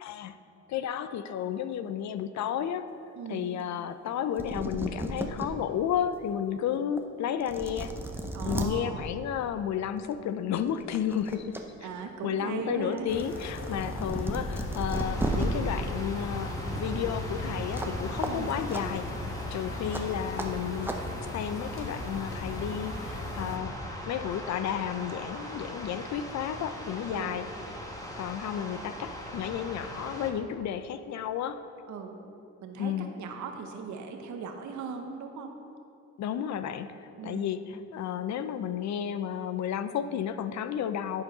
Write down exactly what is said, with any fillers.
À, cái đó thì thường giống như mình nghe buổi tối á, Ừm. thì, ờ, tối bữa nào mình cảm thấy khó ngủ á, thì mình cứ lấy ra nghe, mình nghe Ồ! khoảng, ơ, mười lăm phút là mình ngủ mất tiêu rồi, À, mười cũng lăm hay tới nửa ha. tiếng. Mà thường á, ờ, những cái đoạn, ờ, video của thầy á thì cũng không có quá dài, trừ khi là mình xem mấy cái đoạn mà thầy đi, ờ, mấy buổi tọa đàm giảng giảng giảng thuyết pháp á thì nó dài, còn hông là người ta cắt nhỏ, nhỏ, nhỏ với những chủ đề khác nhau á. Ừ, mình thấy cắt Ừm. nhỏ thì sẽ dễ theo dõi hơn á, đúng hông? Đúng rồi bạn, tại Ừm. vì, ờ, nếu mà mình nghe mà mười lăm phút thì nó còn thấm vô đầu.